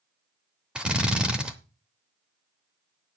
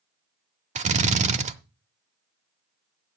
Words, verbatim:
(no speech)